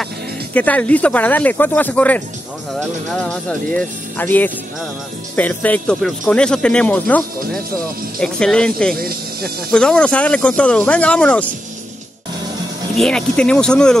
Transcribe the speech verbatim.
¿Qué tal? ¿Listo para darle? ¿Cuánto vas a correr? Vamos a darle nada más a diez. A diez. Nada más. Perfecto, pero pues con eso tenemos, ¿no? Con eso. Excelente. Pues vámonos a darle con todo. Venga, vámonos. Y bien, aquí tenemos a uno de los